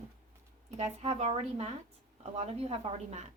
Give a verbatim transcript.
You guys have already met. A lot of you have already met.